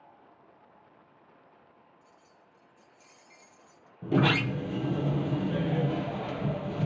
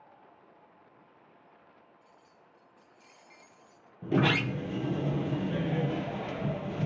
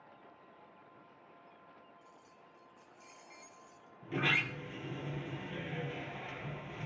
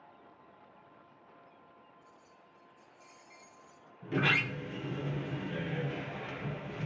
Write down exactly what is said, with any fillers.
(no speech)